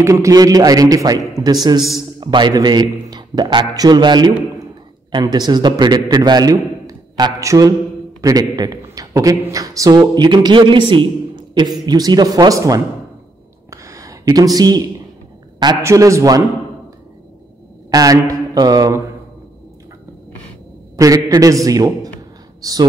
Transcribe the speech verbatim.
You can clearly identify this is, by the way, the actual value and this is the predicted value, actual, predicted. Okay, so you can clearly see, if you see the first one, you can see actual is one and uh, predicted is zero. So